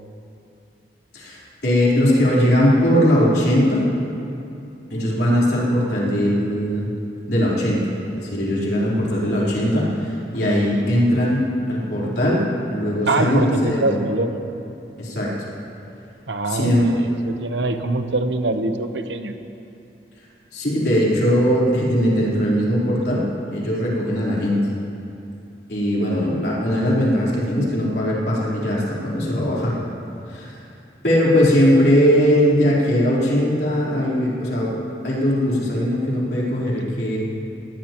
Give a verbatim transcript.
Eh, los que llegan por la ochenta, ellos van hasta el portal del, de la ochenta. Es decir, ellos llegan al portal de la ochenta y ahí entran al portal, luego Ah, el salen, portal de se... Transmilenio. Exacto. Ah, sí, Siem- es que tienen ahí como un terminalito pequeño. sí, de hecho, de- de- dentro del mismo portal, ellos recogen a la gente. Y bueno, la- una de las ventajas que tiene es que uno paga el pasaje y ya hasta cuando se va a bajar. Pero pues siempre de aquí a la ochenta hay, o sea, hay dos buses, hay uno que uno puede coger el que